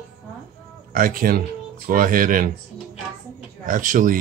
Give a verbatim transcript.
I can go ahead and actually